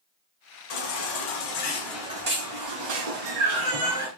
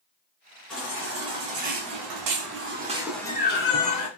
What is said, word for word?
(no speech)